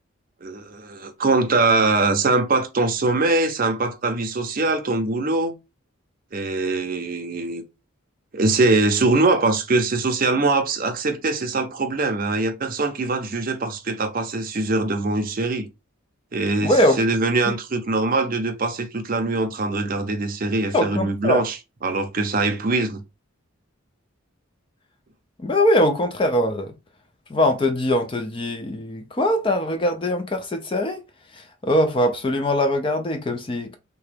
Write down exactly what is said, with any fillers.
Euh, quand t'as- ça impacte ton sommeil, ça impacte ta vie sociale, ton boulot. Et, et c'est sournois parce que c'est socialement abs- accepté, c'est ça le problème, hein. Il y a personne qui va te juger parce que t'as passé six heures devant une série. Et Ouais, c'est au- devenu un truc normal de, de passer toute la nuit en train de regarder des séries et au faire une nuit contraire. blanche, alors que ça épuise. Ben oui, au contraire. euh, Tu vois, on te dit, on te dit, quoi, t'as regardé encore cette série? Oh, faut absolument la regarder, comme si,